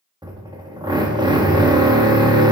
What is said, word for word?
(no speech)